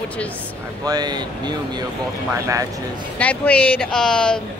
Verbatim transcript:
which is... I played Mew Mew both of my matches. And I played uh,